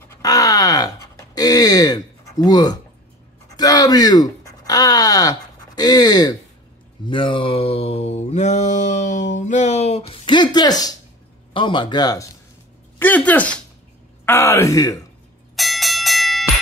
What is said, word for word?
I N W W I N. No, no, no. Get this. Oh my gosh. Get this out of here.